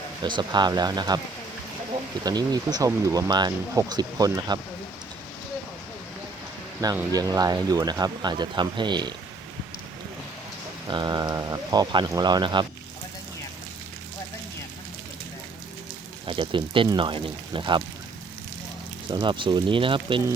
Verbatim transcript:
โดยสภาพแล้วนะครับตอนนี้มีผู้ชมอยู่ประมาณหกสิบคนนะครับนั่งเรียงรายอยู่นะครับอาจจะทำให้พ่อพันธุ์ของเรานะครับอาจจะตื่นเต้นหน่อยหนึ่งนะครับสำหรับศูนย์นี้นะครับเป็น